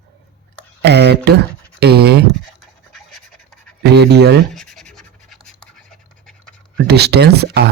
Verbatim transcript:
at a radial distance r.